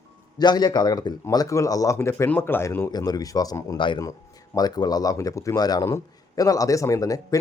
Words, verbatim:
ജാഹിലിയ കാലഘട്ടത്തിൽ മലക്കുകൾ അള്ളാഹുവിൻ്റെ പെൺമക്കളായിരുന്നു എന്നൊരു വിശ്വാസം ഉണ്ടായിരുന്നു. മലക്കുകൾ അള്ളാഹുവിൻ്റെ പുത്രിമാരാണെന്നും എന്നാൽ അതേസമയം തന്നെ